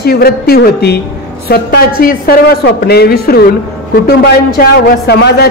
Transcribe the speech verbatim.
ची वृत्ती होती. स्वतःची सर्व स्वप्ने विसरून कुटुंबांच्या व समाजाच्या